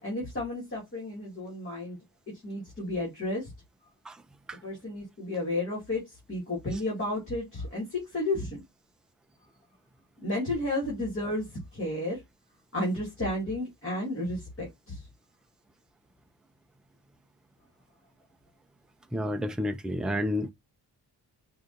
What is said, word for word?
And if someone is suffering in his own mind, it needs to be addressed. The person needs to be aware of it, speak openly about it, and seek solution. Mental health deserves care, understanding, and respect. Yeah, definitely. And